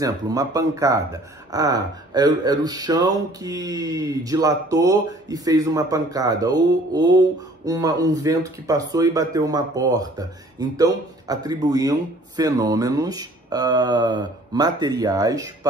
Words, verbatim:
exemplo, uma pancada. Ah, era o chão que dilatou e fez uma pancada. Ou, ou uma, um vento que passou e bateu uma porta. Então, atribuíam fenômenos uh, materiais